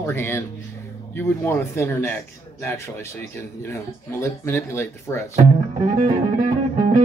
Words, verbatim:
Hand, you would want a thinner neck naturally, so you can, you know, manipulate the frets.